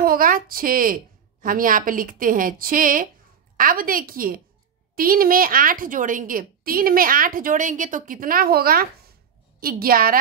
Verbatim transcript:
होगा छः, हम यहाँ पे लिखते हैं छः। अब देखिए तीन में आठ जोड़ेंगे, तीन में आठ जोड़ेंगे तो कितना होगा ग्यारह।